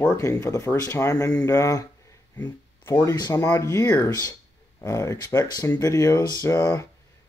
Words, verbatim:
working for the first time in, uh, in forty some odd years. Uh, expect some videos uh,